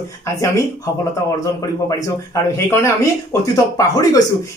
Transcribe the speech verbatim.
আজি আমি সফলতা অৰ্জন কৰিব পাৰিছো আৰু সেই কাৰণে আমি অতীতক পাহৰি গৈছো